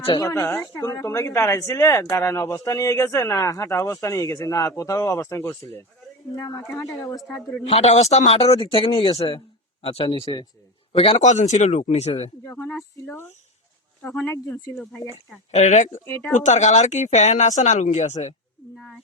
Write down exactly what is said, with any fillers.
তোমরা কি দাঁড়াইছিলে? দাঁড়ানো অবস্থা নিয়ে গেছে না হাঁটা অবস্থা নিয়ে গেছে না কোথাও অবস্থান করছিলে? না, আমাকে হাঁটার অবস্থা হাঁটা অবস্থা মাঠের ওদিক থেকে নিয়ে গেছে। আচ্ছা, নিচে ওইখানে কজন ছিল লোক? নিচে যখন আসছিল তখন একজন ছিল ভাই একটা। এটা উত্তর কালার কি ফ্যান আছে না লুঙ্গি আছে? না,